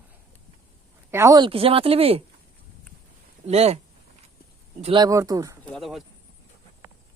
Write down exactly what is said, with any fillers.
রাহুল কিসে মাছ নিবি? লে ঝুলাই পর তোর